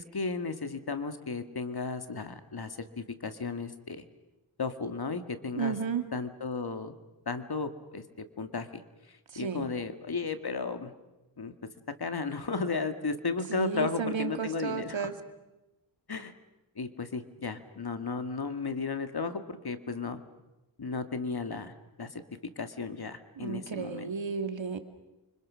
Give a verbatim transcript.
que necesitamos que tengas la la certificación, este, TOEFL, ¿no? Y que tengas Ujú. tanto tanto, este, puntaje. Y yo como Sí. de: "Oye, pero, mm, pues está cara, ¿no? O sea, estoy buscando Sí, trabajo son porque bien no tengo dinero". costosas. Y pues sí, ya, no no no me dieron el trabajo porque, pues, no no tenía la la certificación ya en ese momento. Increíble.